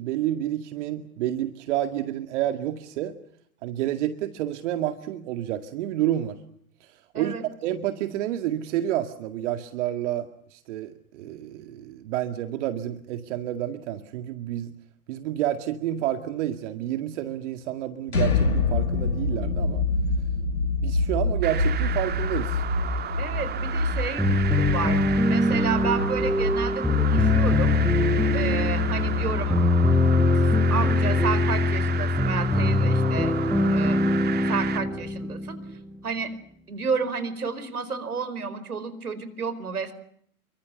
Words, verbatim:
belli bir birikimin, belli bir kira gelirin eğer yok ise hani gelecekte çalışmaya mahkum olacaksın gibi bir durum var. O evet. yüzden empati yeteneğimiz de yükseliyor aslında bu yaşlılarla işte e, bence bu da bizim etkenlerden bir tanesi. Çünkü biz biz bu gerçekliğin farkındayız. Yani bir yirmi sene önce insanlar bunun gerçekliğin farkında değillerdi ama biz şu an o gerçekliğin farkındayız. Evet, bir de şey var. Mesela ben böyle genelde konuşuyorum. Ee, hani diyorum amca sen kaç yaşındasın veya teyze işte e, sen kaç yaşındasın? Hani diyorum hani çalışmasan olmuyor mu? Çoluk çocuk yok mu? Ve